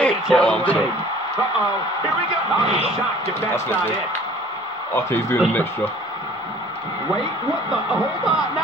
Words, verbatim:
Uh-oh, here we go. I'm shocked if that's, that's not it. Okay, he's doing a mixture. Wait, what the? Hold on.